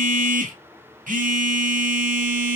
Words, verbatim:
(no speech)